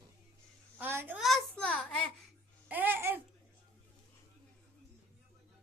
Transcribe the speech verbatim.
Arkadaşlar e, e, e,